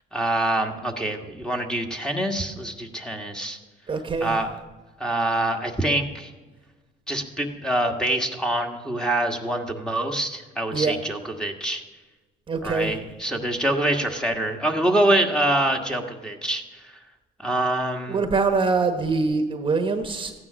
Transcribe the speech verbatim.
Um, okay, you want to do tennis? Let's do tennis. Okay. Uh, uh, I think just b uh, based on who has won the most, I would say Yeah. Djokovic. Okay. Right? So there's Djokovic or Federer. Okay, we'll go with uh Djokovic. What Um, about uh the, the Williams?